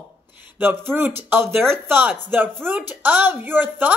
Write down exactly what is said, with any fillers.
The fruit of their thoughts, the fruit of your thoughts.